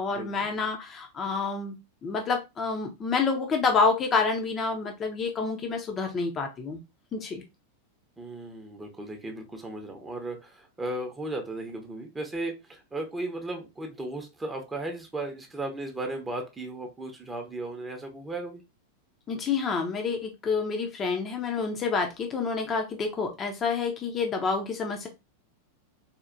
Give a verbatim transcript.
और मैं ना अ, मतलब अ, मैं लोगों के दबाव के कारण भी ना मतलब ये कहूँ कि मैं सुधर नहीं पाती हूँ। जी। हुँ, बिल्कुल देखिए, बिल्कुल समझ रहा हूँ और अ, हो जाता है देखिए कभी-कभी। वैसे अ, कोई मतलब कोई दोस्त आपका है जिस बारे जिसके साथ आपने इस बारे में बात की हो, आपको कोई सुझाव दिया हो, उन्होंने ऐसा हुआ है कभी? जी हाँ, मेरी एक मेरी फ्रेंड है, मैंने उनसे बात की तो उन्होंने कहा कि देखो ऐसा है कि ये दबाव की समस्या